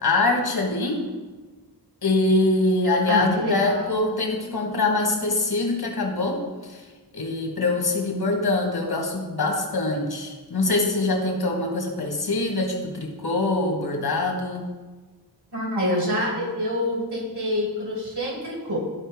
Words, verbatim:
arte ali. E, Ah, aliás, que até legal. tô tendo que comprar mais tecido que acabou e para eu seguir bordando. Eu gosto bastante. Não sei se você já tentou alguma coisa parecida, tipo tricô, bordado. Ah, eu já eu tentei crochê e tricô.